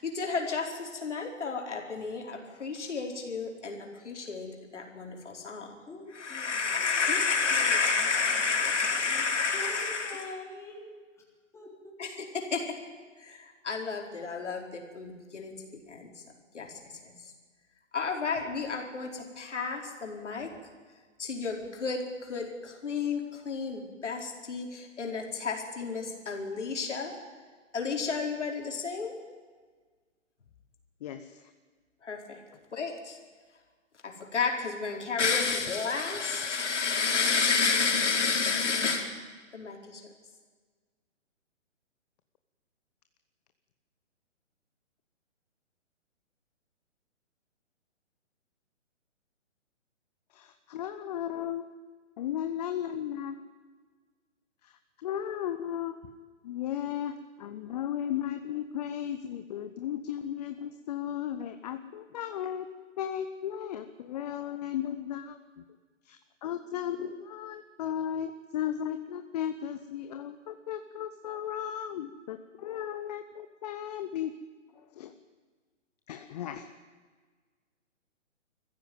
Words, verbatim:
You did her justice tonight, though, Ebony. Appreciate you and appreciate that wonderful song. I loved it. I loved it from the beginning to the end. So, yes, yes, yes. All right, we are going to pass the mic to your good, good, clean, clean bestie in the testy, Miss Alicia. Alicia, are you ready to sing? Yes. Perfect. Wait, I forgot because we're in karaoke blast. The mic is yours. Oh, la la la la. Oh, yeah, I know it might be crazy, but did you hear the story? I think I heard they play a girl and a zombie. Oh, tell me, boy, boy, sounds like a fantasy. Oh, what could go so wrong with the girl and the dandy?